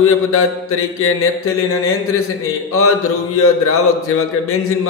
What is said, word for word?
ધ્રુવીય પદાર્થ તરીકે નેપ્થેલિન અને એન્થ્રેસીન એ અધ્રુવીય દ્રાવક જેવા કે બેન્ઝીન